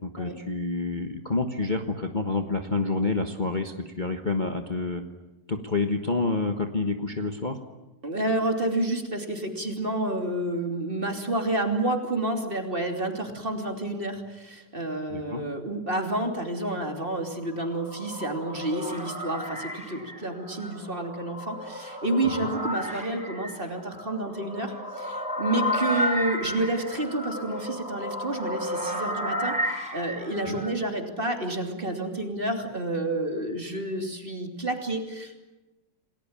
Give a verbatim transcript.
Donc, heu, Ouais. tu comment tu gères concrètement, par exemple, la fin de journée, la soirée? Est-ce que tu arrives quand même à à te t'octroyer du temps, heu, quand lui il est couché le soir? Beh, alors, tu as vu juste parce qu'effectivement, heu, ma soirée à moi commence vers, ouais, vingt heures trente-vingt et une heures. D'accord. Heu, ou avant, tu as raison, hein, avant, heu, c'est le bain de mon fils, c'est à manger, c'est l'histoire, enfin, c'est toute toute la routine du soir avec un enfant. Et oui, j'avoue que ma soirée, elle commence à vingt heures trente-vingt et une heures, mais que je me lève très tôt parce que mon fils est un lève-tôt, je me lève, c'est six heures du matin, heu, et la journée, j'arrête pas et j'avoue qu'à vingt et une heures, heu, je suis claquée.